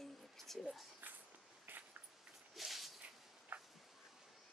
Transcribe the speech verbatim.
Kecil.